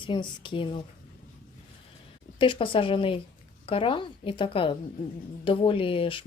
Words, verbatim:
він скинув. Теж посаджений кора і така доволі